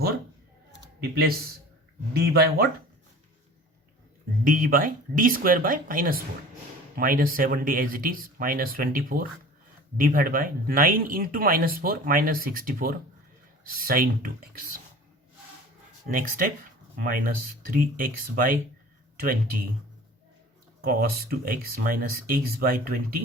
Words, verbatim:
Therefore, replace d by what? D by d square by minus four. Minus seventy as it is, minus twenty-four divided by nine into minus four, minus sixty-four sin two x. Next step, minus three x by twenty cos two x minus x by twenty